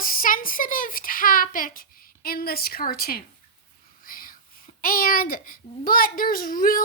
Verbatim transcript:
sensitive topic in this cartoon. And, but there's really